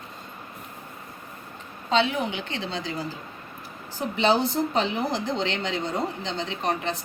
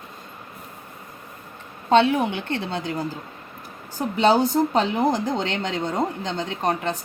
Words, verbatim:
பல்லு உங்களுக்கு இது மாதிரி வந்துடும். ஸோ ப்ளவுஸும் பல்லும் வந்து ஒரே மாதிரி வரும். இந்த மாதிரி கான்ட்ராஸ்ட்